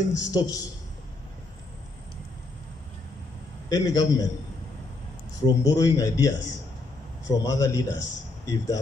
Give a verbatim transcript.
stops any government from borrowing ideas from other leaders if they